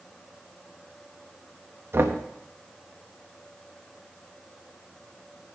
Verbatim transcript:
(no speech)